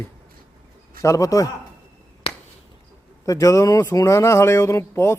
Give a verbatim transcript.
ਚੱਲ ਪੁੱਤ ਓਏ। ਤੇ ਜਦੋਂ ਨੂੰ ਸੂਣਾ ਨਾ ਹਲੇ ਉਦੋਂ ਨੂੰ ਬਹੁਤ